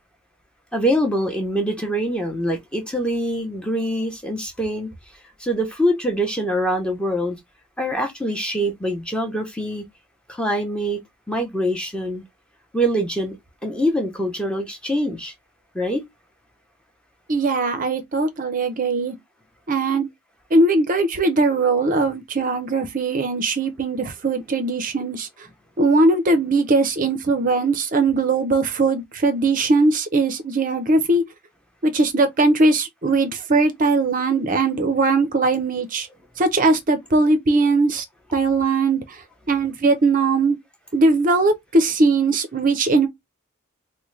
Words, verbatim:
available in Mediterranean like Italy, Greece, and Spain. So the food tradition around the world are actually shaped by geography, climate, migration, religion, and even cultural exchange, right? Yeah, I totally agree. And in regards with the role of geography in shaping the food traditions, one of the biggest influence on global food traditions is geography, which is the countries with fertile land and warm climates, such as the Philippines, Thailand, and Vietnam, develop cuisines rich in